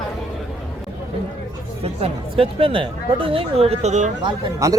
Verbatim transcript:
sketch pen sketch pen but ಹೆಂಗೆ ಹೋಗುತ್ತದು ಅಂದ್ರೆ